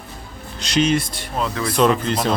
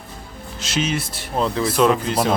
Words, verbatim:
шість, сорок вісім.